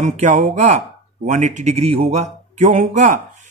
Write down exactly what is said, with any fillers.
क्या होगा, एक सौ अस्सी डिग्री होगा। क्यों होगा?